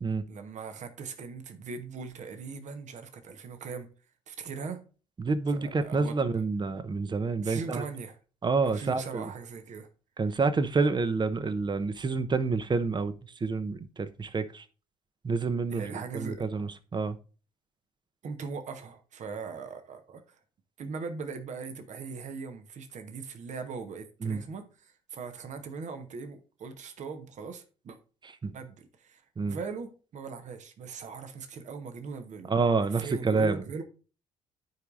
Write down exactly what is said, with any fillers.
مم. لما خدت سكن في ديد بول تقريبا، مش عارف كانت ألفين وكام، تفتكرها؟ ديد بول دي كانت نازلة فأبض من من زمان باين سيزون ساعة. تمانية او اه سيزون ساعة سبعة ال... حاجه زي كده. كان ساعة الفيلم ال... ال... السيزون التاني من الفيلم أو السيزون التالت مش فاكر. نزل منه يعني حاجه الفيلم زي، كذا نسخة اه. قمت موقفها. ف المبات بدأت بقى ايه تبقى هي هي ومفيش تجديد في اللعبة وبقت مم. رخمة. فاتخنقت منها، قمت ايه قلت ستوب خلاص، بدل. مم. فالو ما بلعبهاش، بس اعرف ناس كتير قوي مجنونة بال- اه نفس بالفالو، بيقول لك الكلام. فالو